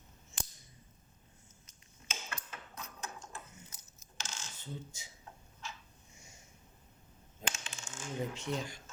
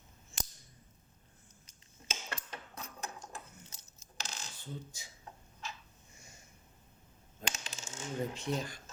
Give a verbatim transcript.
Saute. Oh, la pierre.